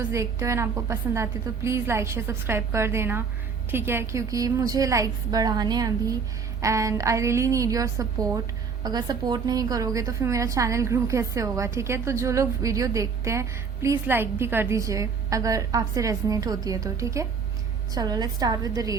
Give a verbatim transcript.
देखते हो एंड आपको पसंद आते तो प्लीज लाइक शेयर सब्सक्राइब कर देना, ठीक है, क्योंकि मुझे लाइक्स बढ़ाने हैं अभी and I really need your support. अगर सपोर्ट नहीं करोगे तो फिर मेरा चैनल ग्रो कैसे होगा, ठीक है। तो जो लोग वीडियो देखते हैं प्लीज लाइक भी कर दीजिए अगर आपसे रेजोनेट होती है तो, ठीक है। चलो let's start with the reading.